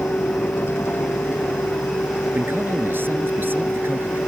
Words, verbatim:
In covering the science beside the company,